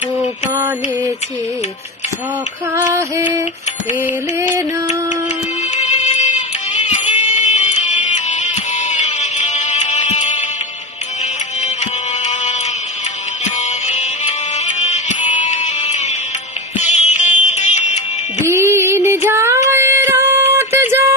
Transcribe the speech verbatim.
ও কানেছে সখা হে এলে না। দিন যায়